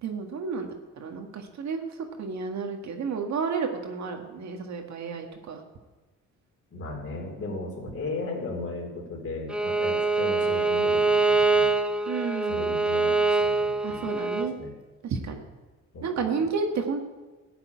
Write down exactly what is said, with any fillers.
でもどうなんだったら、なんか人手不足にはなるけど、でも奪われることもあるもんね。例えば エーアイ とか。まあね、でもその エーアイ が生まれることで、また必要な仕事うん。あ、そうだね。確かに。なんか人間ってほん